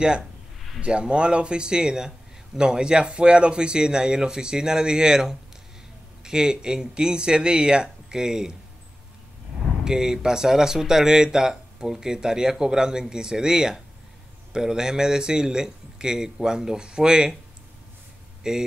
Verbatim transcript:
Ella llamó a la oficina, no, ella fue a la oficina y en la oficina le dijeron que en quince días que, que pasara su tarjeta porque estaría cobrando en quince días. Pero déjeme decirle que cuando fue